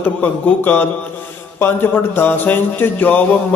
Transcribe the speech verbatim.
ਪੰਗੂ ਕੱਦ ਪੰਜ ਫੁੱਟ ਦਸ ਇੰਚ, ਜੌਬ